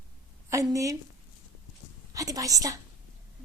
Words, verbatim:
Annem. Hadi başla.